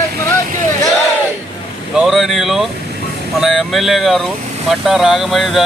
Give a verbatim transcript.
గౌరవనీయులు మన ఎమ్మెల్యే గారు మట్టా రాగమయ్య